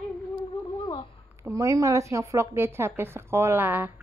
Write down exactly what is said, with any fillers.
Gemoy malas nge-vlog, dia capek sekolah.